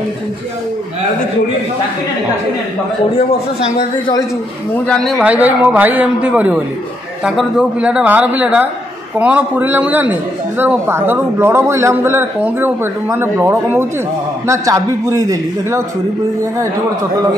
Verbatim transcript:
कोड़े वर्ष सांगे चलीचु मुझे जानी भाई भाई मो भाई एमती कर जो पिलाटा बाहर पिलाटा कौन पुरला मुझे जानी जो मो पाद ब्लड बोला मुझे कौन कि मो पेट माने ब्लड कमाऊँ ना चाबी पुरी देली देखला छुरी पुरी ये गोटे चोट लगे